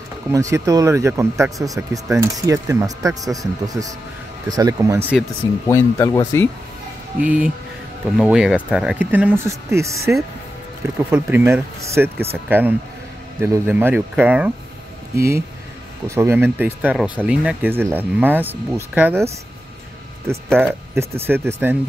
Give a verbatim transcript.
como en siete dólares ya con taxas. Aquí está en siete más taxas, entonces te sale como en siete cincuenta, algo así. Y pues no voy a gastar. Aquí tenemos este set, creo que fue el primer set que sacaron de los de Mario Kart. Y pues obviamente ahí está Rosalina, que es de las más buscadas. Este, está, este set está en